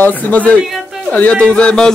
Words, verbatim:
すいません。ありがとうございます。